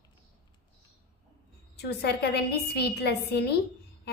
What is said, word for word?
చూసారు కదండి స్వీట్ లస్సీని